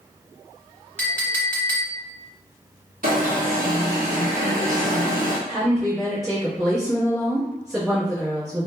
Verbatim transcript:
Hadn't we better take a policeman along? Said one of the girls with